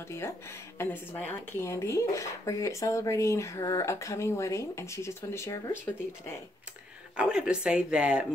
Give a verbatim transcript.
And this is my Aunt Candy. We're here celebrating her upcoming wedding, and she just wanted to share a verse with you today. I would have to say that